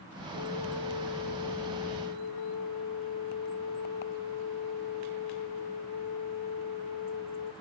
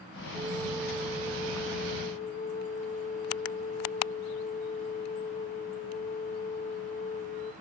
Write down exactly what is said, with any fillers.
(no speech)